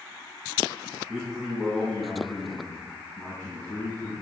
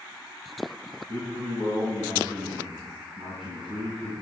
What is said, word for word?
If we were only marking, marking three